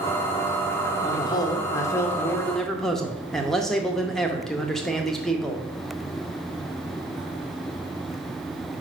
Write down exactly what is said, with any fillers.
On the whole, I felt more than ever puzzled and less able than ever to understand these people.